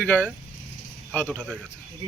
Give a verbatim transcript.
গায়ে হাত উঠাতে গেছে।